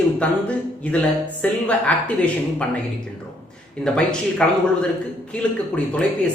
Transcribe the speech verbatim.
தந்து இதுல செல்வ ஆக்டிவேஷனையும் பண்ண இருக்கின்றோம். இந்த பயிற்சியில் கலந்து கொள்வதற்கு கீழே இருக்கக்கூடிய தொலைபேசி